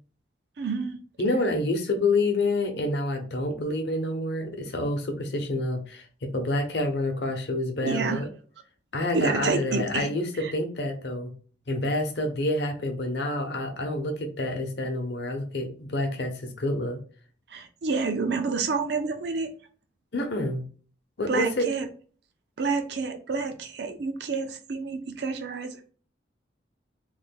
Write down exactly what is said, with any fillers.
Mhm. You know what I used to believe in, and now I don't believe in it no more? It's the old superstition of if a black cat run across you, it's bad Yeah. luck. I had You got gotta out of take you that. I can't used to think that though, and bad stuff did happen, but now I, I don't look at that as that no more. I look at black cats as good luck. Yeah, you remember the song that went with it? Nuh-uh. What, what's Black it? cat, black cat, black cat, you can't see me because your eyes are